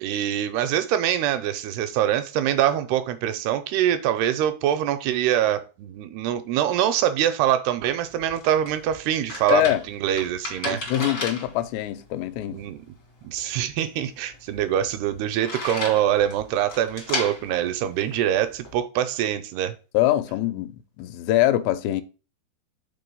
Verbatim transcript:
E, mas às vezes também, né, desses restaurantes também dava um pouco a impressão que talvez o povo não queria, não, não, não sabia falar tão bem, mas também não estava muito afim de falar é, muito inglês, assim, né? Não tem muita paciência, também tem. Sim, esse negócio do, do jeito como o alemão trata é muito louco, né? Eles são bem diretos e pouco pacientes, né? São, são zero pacientes.